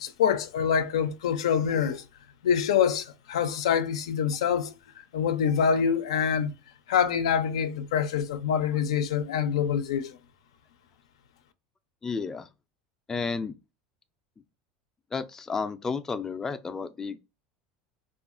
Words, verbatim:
Sports are like cul- cultural mirrors. They show us how societies see themselves and what they value and how they navigate the pressures of modernization and globalization. Yeah, and that's um totally right about the